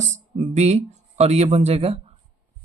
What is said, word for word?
B और ये बन जाएगा